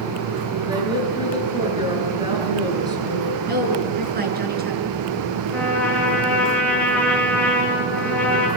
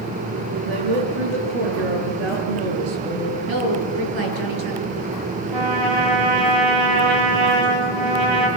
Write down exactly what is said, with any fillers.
No, Rick like Johnny Tucker.